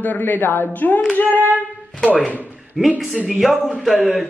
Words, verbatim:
mandorle da aggiungere. Poi mix di yogurt